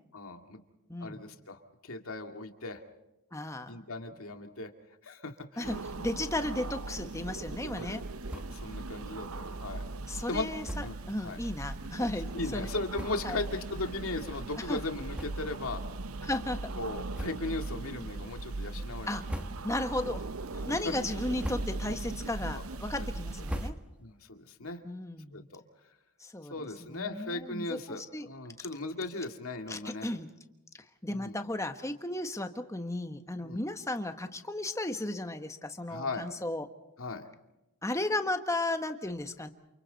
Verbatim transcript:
ああ、むあれうん。ですか、携帯を置いて、イああ。ンターネットやめて。デジタルデトックスって言いますよね、今ね。そんな感じだと、はい。そで、まれさうん、はい。いいな。はい、いいね、それそれでもしはい。帰ってきた時に、その毒が全部抜けてれば、こう、フェイクニュースを見る目がもうちょっと養われあ、て。なるほど。何が自分にとって大切かが分かってきますよね。うん、そうですね。うん。それと、そうでそうですすね、フェイね、クニュース、難しい。うん、ちょっと難しいですね、いろんなね。で、まうん。たほら、フェイクニュースは特に、あの、うん。皆さんが書き込みしたりするじゃないですか、そのはい。感想を。はい。あれがまた、何て言うんですか